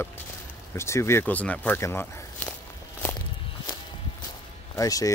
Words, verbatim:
There's two vehicles in that parking lot. Hi, Shade.